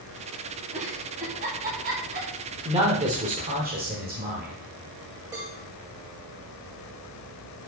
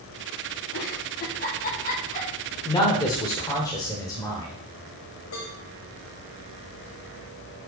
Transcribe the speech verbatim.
None of this was conscious in his mind.